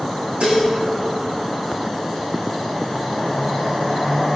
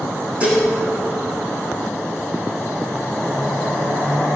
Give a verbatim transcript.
(no speech)